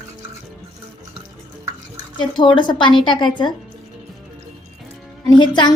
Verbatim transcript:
त्यात थोडंसं पाणी टाकायचं आणि हे चांगलं